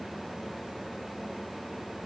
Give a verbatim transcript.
(no speech)